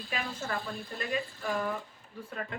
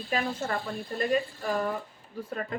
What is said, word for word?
त्यानुसार आपण इथे लगेच दुसरा टक